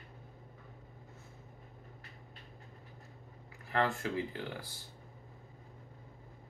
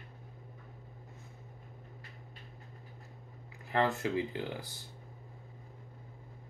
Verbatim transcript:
How should we do this?